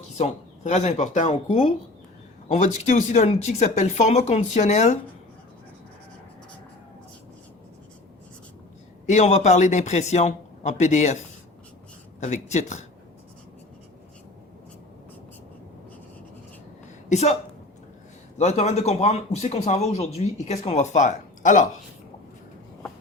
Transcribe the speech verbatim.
qui sont très importants au cours. On va discuter aussi d'un outil qui s'appelle format conditionnel. Et on va parler d'impression en P D F avec titre. Et ça, ça va te permettre de comprendre où c'est qu'on s'en va aujourd'hui et qu'est-ce qu'on va faire. Alors,